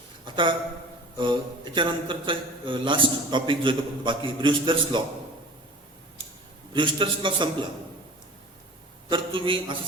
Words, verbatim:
आता याच्यानंतरचा last topic जो आहे तो बाकी ब्रुस्टर्स लॉ. ब्रुस्टर्स लॉ संपला तर तुम्ही असं